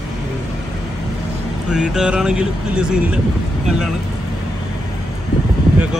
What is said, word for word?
ഈ ടയറാണെങ്കിൽ വലിയ സീനില്ല, നല്ലതാണ്.